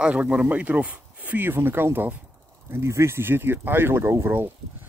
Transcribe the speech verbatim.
eigenlijk maar een meter of vier van de kant af. En die vis die zit hier eigenlijk overal.